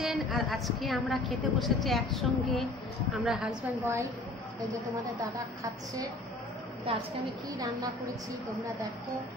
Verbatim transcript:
আর আজকে আমরা খেতে বসেছি একসঙ্গে, আমরা হাজব্যান্ড ওয়াইফ। এই যে তোমাদের দাদা খাচ্ছে। তো আজকে আমি কি রান্না করেছি তোমরা দেখো।